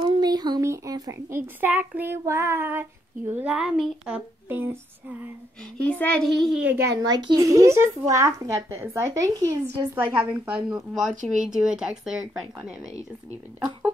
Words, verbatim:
only homie and friend. Exactly why you light me up inside. He said he he again. Like he he's just laughing at this. I think he's just like having fun watching me do a text lyric prank on him and he doesn't even know.